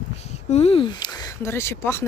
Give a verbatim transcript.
Ммм, до речі, пахне